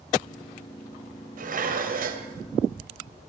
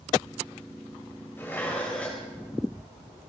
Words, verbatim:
(no speech)